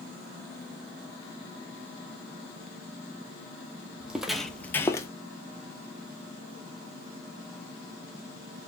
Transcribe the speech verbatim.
(no speech)